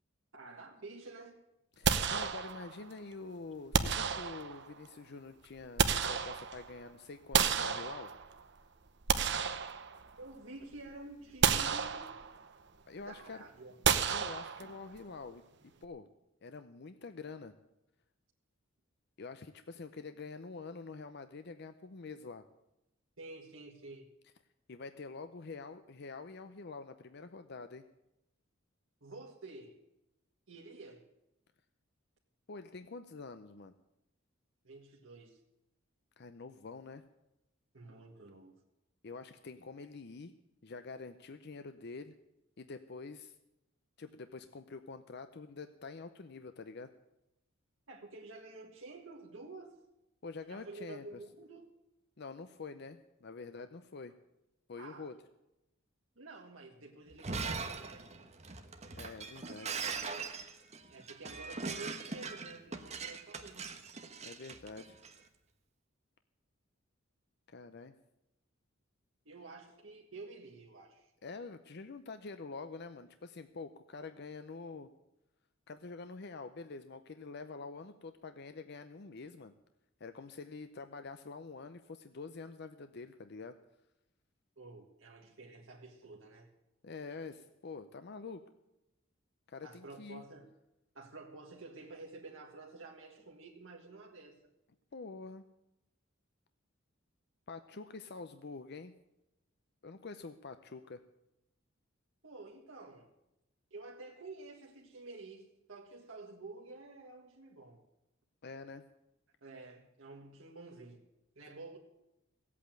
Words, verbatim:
Ah, na peixe, né? Agora imagina aí o. Você viu que o Vinícius Júnior tinha proposta pra ganhar não sei quanto no real? Eu vi que era um time. Eu acho que era. Eu acho que era o Al Hilal. E, pô, era muita grana. Eu acho que, tipo assim, eu queria ganhar no ano no Real Madrid e ia ganhar por mês lá. Sim, sim, sim. E vai ter logo Real, Real e Al Hilal na primeira rodada, hein? Você iria? Pô, ele tem quantos anos, mano? vinte e dois. Cara, é novão, né? Muito novo. Eu acho que tem como ele ir, já garantir o dinheiro dele e depois, tipo, depois que cumprir o contrato, ainda tá em alto nível, tá ligado? É, porque ele já ganhou Champions, duas. Pô, já ganhou Champions. Não, não foi, né? Na verdade, não foi. Foi ah, o Rodri. Não, mas depois ele ganhou. É, verdade. É, porque agora é verdade. Caralho. Eu acho que eu iria, eu acho. É, de juntar dinheiro logo, né, mano? Tipo assim, pô, o cara ganha no... O cara tá jogando no Real, beleza, mas o que ele leva lá o ano todo pra ganhar, ele ia ganhar em um mês, mano. Era como se ele trabalhasse lá um ano e fosse doze anos da vida dele, tá ligado? Pô, é uma diferença absurda, né? É, pô, tá maluco? O cara as tem que ir. As propostas que eu tenho pra receber na França já mexe comigo, imagina uma dessa. Porra. Pachuca e Salzburgo, hein? Eu não conheço o Pachuca. Pô, então, eu até conheço esse time aí, só que o Salzburgo é, é um time bom. É, né? É, é um time bonzinho. Não é bobo.